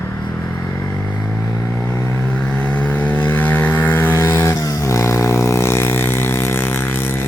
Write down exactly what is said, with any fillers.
(no speech)